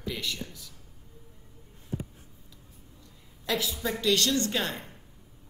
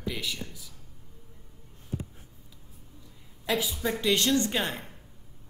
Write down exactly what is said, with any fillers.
Expectations क्या हैं?